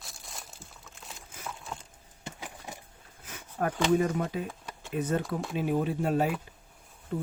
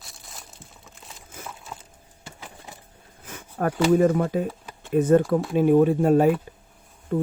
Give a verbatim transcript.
આ two wheeler માટે એઝર કંપનીની ઓરિજિનલ લાઇટ